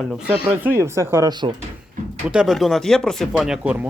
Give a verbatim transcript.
Все працює, все хорошо. У тебе, Донат, є просипання корму?